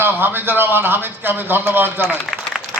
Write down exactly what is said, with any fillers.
হামিদুর রহমান হামিদকে আমি ধন্যবাদ জানাই।